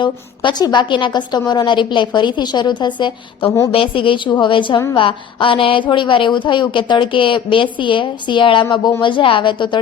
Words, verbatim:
પછી બાકીના કસ્ટમરોના રિપ્લાય ફરીથી શરૂ થશે. તો હું બેસી ગઈ છું હવે જમવા, અને થોડી વાર એવું થયું કે તડકે બેસીએ, શિયાળામાં બહુ મજા આવે તો